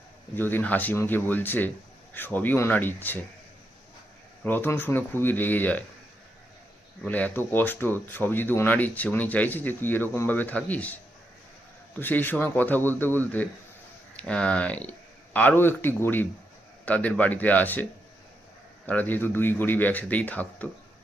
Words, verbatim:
যতীন হাসি মুখে বলছে, সবই ওনার ইচ্ছে। রতন শুনে খুবই রেগে যায়, বলে এত কষ্ট, সবই যদি ওনার ইচ্ছে, উনি চাইছে যে তুই এরকমভাবে থাকিস। তো সেই সময় কথা বলতে বলতে আরও একটি গরিব তাদের বাড়িতে আসে। তারা যেহেতু দুই গরিব একসাথেই থাকতো,